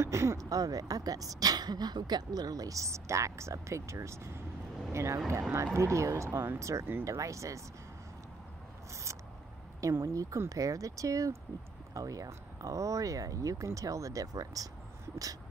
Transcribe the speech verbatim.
All of it. I've got, I've got literally stacks of pictures, and I've got my videos on certain devices. And when you compare the two, oh yeah, oh yeah, you can tell the difference.